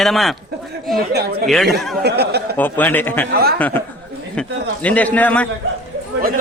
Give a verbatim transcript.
ಏನಮ್ಮ ಎರಡು ಒಪ್ಪಂಡೆ ನಿಂದ ಎಷ್ಟನೇದಮ್ಮ